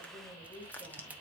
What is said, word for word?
doing the weekend.